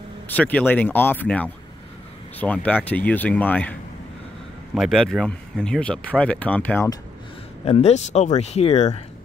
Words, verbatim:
circulating off now. So I'm back to using my my bedroom. And here's a private compound. And this over here